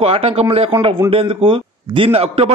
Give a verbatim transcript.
ఆటంకం లేకుండా ఉండేందుకు దీన్ని అక్టోబర్